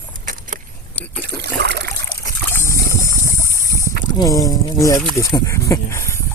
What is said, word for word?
Iya, iya, gitu.